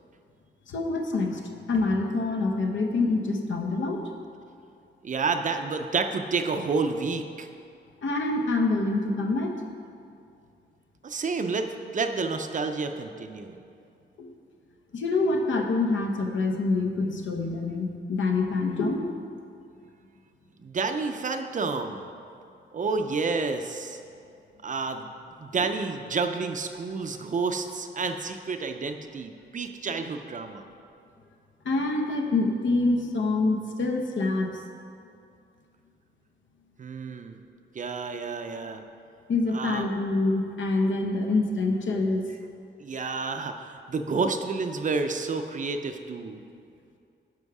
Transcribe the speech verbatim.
So what's next? A marathon of everything we just talked about? Yeah, that but that would take a whole week. And I'm willing to commit. Same. Let let the nostalgia continue. You know what cartoon had surprisingly good storytelling? Danny Phantom. Danny Phantom. Oh yes. Uh, Danny juggling schools, ghosts, and secret identity. Peak childhood drama. And the theme song still slaps. Hmm. Yeah, yeah, yeah. Is a Uh, pattern and then the instant chills. yeah. The ghost villains were so creative too.